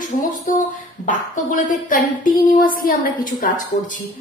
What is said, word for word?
সমস্ত বাক্যগুলোকে কন্টিনিউয়াসলি আমরা কিছু কাজ করছি।